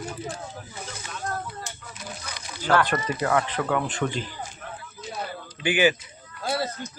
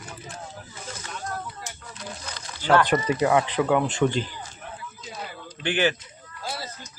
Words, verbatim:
সাতশো থেকে আটশো গ্রাম সুজি। ব্রিগেড